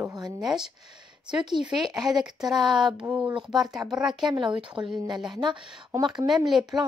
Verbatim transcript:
الناس سو كيفي هذاك التراب والغبار تاع برا كامله ويدخل لنا لهنا وما قمام لي بلان